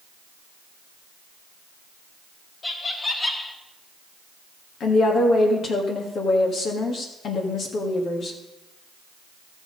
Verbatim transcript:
And the other way betokeneth the way of sinners and of misbelievers.